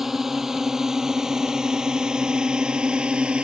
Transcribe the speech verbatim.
(no speech)